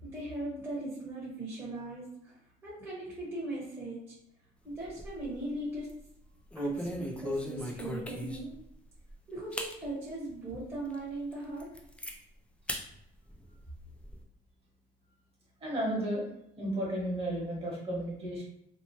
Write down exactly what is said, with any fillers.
They help the listener visualize and connect with the message. That's why many leaders ask Opening and speakers closing to my car keys. storytelling because it touches both the mind and the heart. And another important element of communication